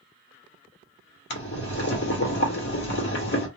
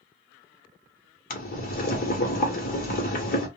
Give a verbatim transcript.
(no speech)